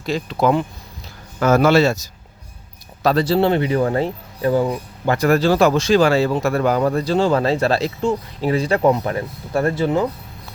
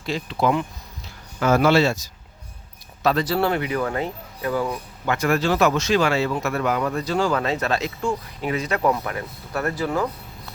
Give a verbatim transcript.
একটু কম নলেজ আছে তাদের জন্য আমি ভিডিও বানাই, এবং বাচ্চাদের জন্য তো অবশ্যই বানাই, এবং তাদের বাবা মাদের জন্যও বানাই যারা একটু ইংরেজিটা কম পারেন, তো তাদের জন্য